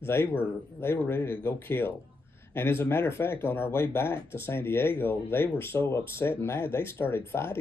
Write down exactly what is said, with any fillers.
they were they were ready to go kill. And as a matter of fact, on our way back to San Diego, they were so upset and mad, they started fighting.